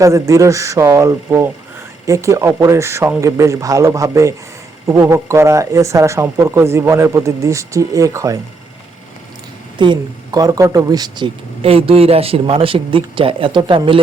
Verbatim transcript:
কাজে দৃঢ় স্বল্প, একে অপরের সঙ্গে বেশ ভালোভাবে উপভোগ করা, এছাড়া সম্পর্ক জীবনের প্রতি দৃষ্টি এক হয়। তিন, কর্কট ও বৃশ্চিক, এই দুই রাশির মানসিক দিকটা এতটা মিলে